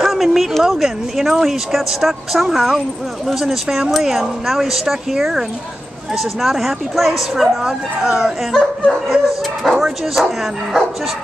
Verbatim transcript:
Come and meet Logan. You know, he's got stuck somehow, losing his family, and now he's stuck here, and this is not a happy place for a dog, uh, and he is gorgeous and just